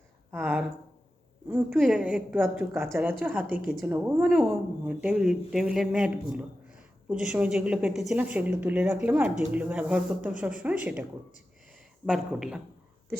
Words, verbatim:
আর একটু একটু আধটু কাচারাচো হাতে কেচে নেবো, মানে ও টেবিল টেবিলের ম্যাটগুলো পুজোর সময় যেগুলো পেতেছিলাম সেগুলো তুলে রাখলাম, আর যেগুলো ব্যবহার করতাম সবসময় সেটা করছি বার করলাম। তো